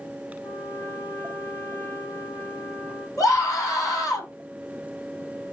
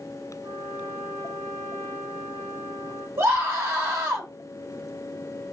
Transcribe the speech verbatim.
(no speech)